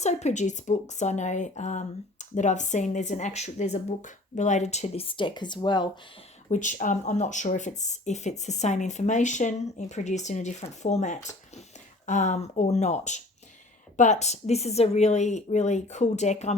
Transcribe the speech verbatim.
also produce books. I know um, that I've seen there's an actual there's a book related to this deck as well, which um, I'm not sure if it's if it's the same information in produced in a different format um, or not. But this is a really, really cool deck. I'm